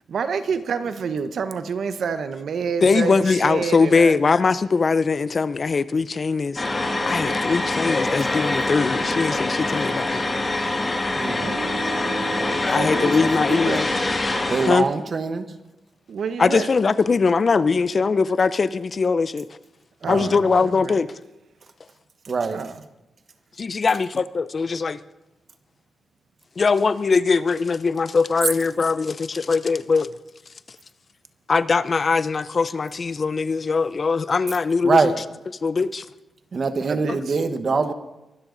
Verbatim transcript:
Why they keep coming for you? Talking about you ain't signing the meds. They want me out so bad. Why my supervisor didn't tell me I had three trainers? I had three trainers that's doing the third. She ain't said shit to me about it. I had to read my email. They huh? long trainings? I just finished. I completed them. I'm not reading shit. I don't give a fuck. I chat G P T, all that shit. I was uh, just doing it while I was doing pics. Right. She, she got me fucked up. So it was just like, y'all want me to get written up, get myself out of here probably or some shit like that, but I dot my I's and I cross my T's, little niggas. Y'all, y'all, I'm not new to right. this little bitch. And at the end of the day, the dog